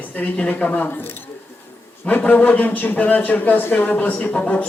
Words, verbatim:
Представители команды. Мы проводим чемпионат Черкасской области по боксу.